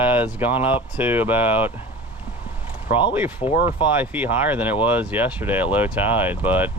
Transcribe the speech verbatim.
has gone up to about probably four or five feet higher than it was yesterday at low tide, but